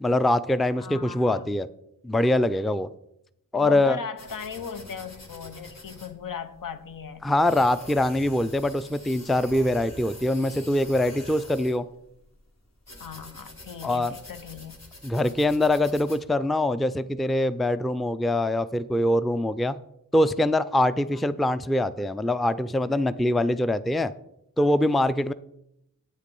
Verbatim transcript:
मतलब रात के टाइम उसकी खुशबू आती है, बढ़िया लगेगा वो। और रात का नहीं बोलते उसको, जिसकी खुशबू रात को आती है। हाँ रात की रानी भी बोलते हैं, बट उसमें तीन चार भी वैरायटी होती है, उनमें से तू एक वैरायटी चूज कर लियो। और घर के अंदर अगर तेरे कुछ करना हो, जैसे कि तेरे बेडरूम हो गया या फिर कोई और रूम हो गया, तो उसके अंदर आर्टिफिशियल प्लांट्स भी आते हैं, मतलब आर्टिफिशियल मतलब नकली वाले जो रहते हैं, तो वो भी मार्केट में